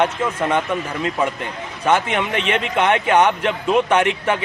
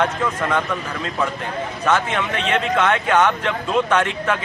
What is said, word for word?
आज के और सनातन धर्मी पढ़ते हैं। साथ ही हमने ये भी कहा है कि आप जब दो तारीख तक